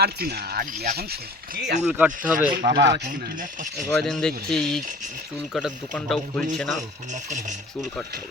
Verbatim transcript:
পারছি না এখন চুল কাটতে হবে বাবা। কয়েকদিন দেখছি চুল কাটার দোকানটাও খুলছে না, চুল কাটতে হবে।